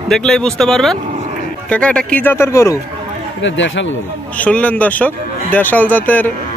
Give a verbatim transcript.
দেখলেই বুঝতে পারবেন। কাকা এটা কি জাতের গরু? এটা দেশাল গরু। শুনলেন দর্শক, দেশাল জাতের